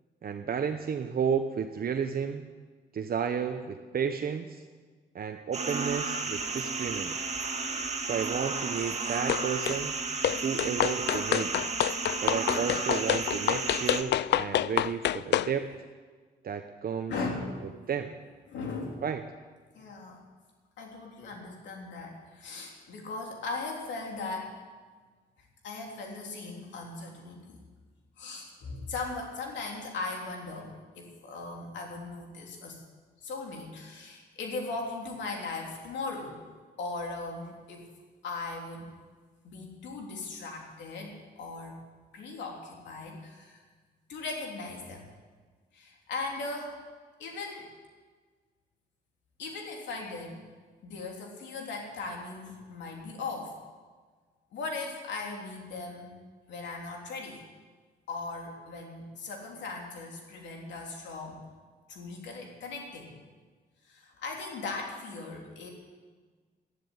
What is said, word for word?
and balancing hope with realism, desire with patience, and openness with disagreement. So I want to meet that person, whoever to meet, but I also want to make sure I am ready for the depth that comes with them. Right? Yeah, I totally understand that because I have felt that I have felt the same uncertainty. Some, sometimes I wonder if um, I would notice a soulmate if they walk into my life tomorrow, or um, if I would be too distracted or preoccupied to recognize them. And uh, even even if I did, there's a fear that timing might be off. What if I meet them when I'm not ready, or when circumstances prevent us from truly connect- connecting? I think that fear it